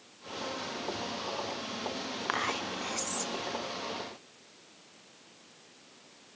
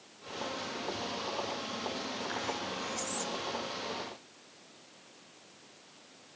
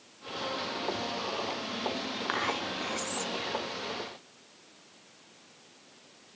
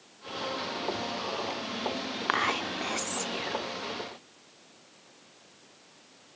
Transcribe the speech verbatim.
I miss you.